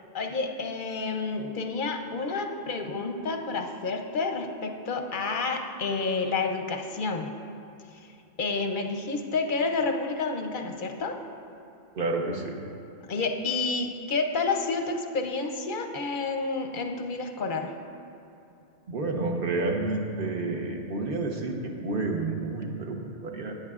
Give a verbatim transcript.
Oye, em, tenía una pregunta por hacerte respecto a eh, la educación. Eh, me dijiste que eres de República Dominicana, ¿cierto? Claro que sí. Oye, ¿y qué tal ha sido tu experiencia en, en tu vida escolar? Bueno, realmente podría decir que fue muy, pero muy variada.